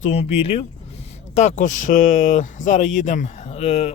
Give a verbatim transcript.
автомобілів. Також е, зараз їдемо е,